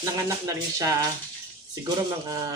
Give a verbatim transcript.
nanganak na rin siya siguro mga